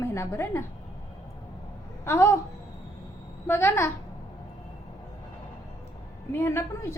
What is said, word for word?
महिनाभर आहे ना. अहो बघा ना, मी ह्यांना पण विचार